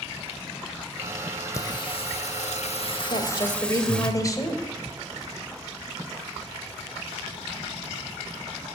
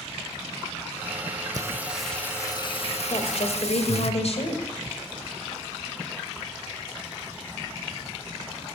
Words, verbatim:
That's just the reason why they shoot.